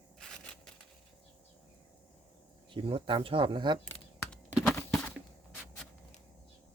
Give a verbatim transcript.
ชิมรสตามชอบนะครับ